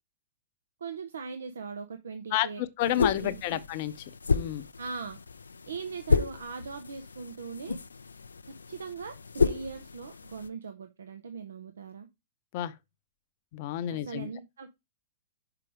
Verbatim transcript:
కొంచెం సాయం చేసేవాడు. ఒక ట్వెంటీ బా కే చూసుకోవడం మొదలుపెట్టాడు అప్పటినుంచి. హ్మ్. ఆ! ఏం చేశాడు? ఆ జాబ్ చేసుకుంటూనే ఖచ్చితంగా త్రీ ఇయర్స్‌లో గవర్నమెంట్ జాబ్ కొట్టాడు. అంటే మీరు నమ్ముతారా? అబ్బా! బావుంది నిజంగా. అసలెంత